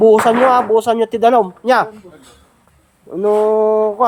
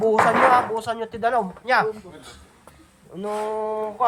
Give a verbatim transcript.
Buusan nyo ha, buusan nyo tidanom. Nya. Ano,